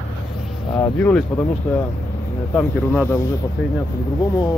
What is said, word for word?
Двинулись, потому что танкеру надо уже подсоединяться к другому